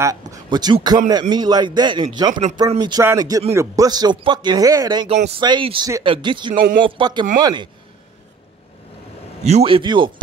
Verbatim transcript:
I, but you coming at me like that and jumping in front of me trying to get me to bust your fucking head ain't gonna save shit or get you no more fucking money. You, if you a